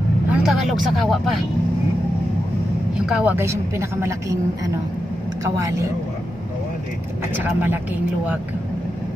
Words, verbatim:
Ano Tagalog sa kawa pa? Hmm? Yung kawa guys, yung pinakamalaking ano, kawali. Kawa, kawali. At saka malaking luwag.